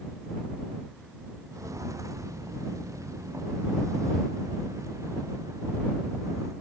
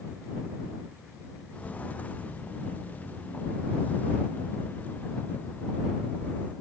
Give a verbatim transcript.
(no speech)